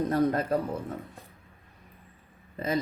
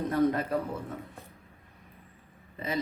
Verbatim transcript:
ഉണ്ടാക്കാൻ പോകുന്നത്.